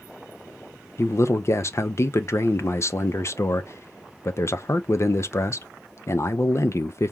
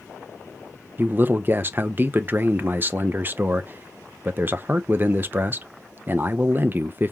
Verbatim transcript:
You little guessed how deep it drained my slender store, but there's a heart within this breast, and I will lend you fifty